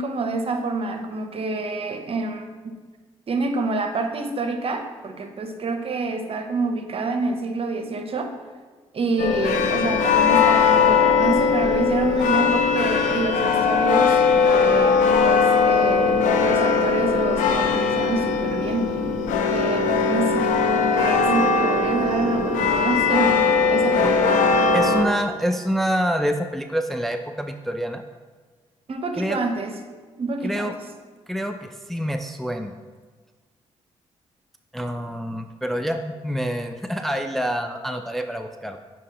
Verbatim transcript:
como de esa forma, como que em, tiene como la parte histórica, porque pues creo que está como ubicada en el siglo dieciocho y, o sea, también está, no sé, pero lo hicieron muy bien porque los vestuarios, eh, pues, eh, todos los actores los caracterizaron súper bien. Eh, no sé, siento que deberías dar una oportunidad a esa película. Es una, es una de esas películas en la época victoriana. Un poquito Creo, antes, un poquito creo, antes. creo que sí me suena. Um, pero ya, me, ahí la anotaré para buscarla.